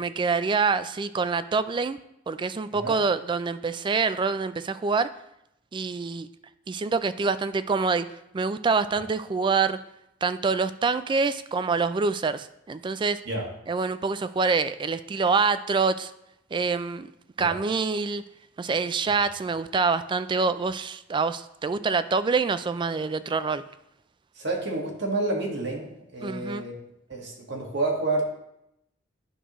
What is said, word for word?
me quedaría, sí, con la top lane, porque es un poco uh-huh. donde empecé, el rol donde empecé a jugar, y, y siento que estoy bastante cómoda y me gusta bastante jugar tanto los tanques como los bruisers. Entonces, yeah. eh, bueno, un poco eso jugar el estilo Aatrox, eh, Camille, no sé, el Jax me gustaba bastante. ¿Vos, ¿A vos te gusta la top lane o sos más de, de otro rol? Sabes que me gusta más la mid lane. Eh, uh-huh. es, cuando jugaba a jugar